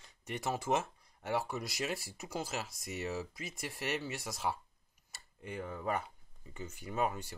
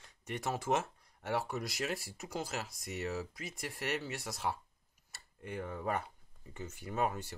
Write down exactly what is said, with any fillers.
détends-toi. Alors que le shérif, c'est tout le contraire. C'est euh, plus t'es fait, mieux ça sera. Et euh, voilà. Que Fillmore, lui, c'est